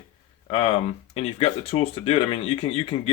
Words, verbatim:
um, and you've got the tools to do it. I mean, you can you can get